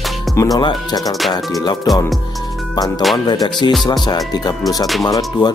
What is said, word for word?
menolak Jakarta di lockdown. Pantauan redaksi Selasa tiga puluh satu Maret dua ribu dua puluh